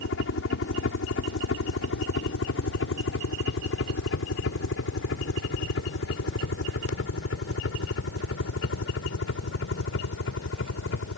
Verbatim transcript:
(no speech)